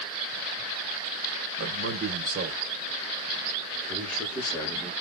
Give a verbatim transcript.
Like Mundy himself. But he shook his head and